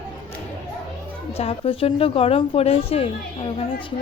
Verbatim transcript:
যা প্রচণ্ড গরম পড়েছে, আর ওখানে ছিল